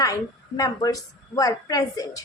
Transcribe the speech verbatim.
nine members were present.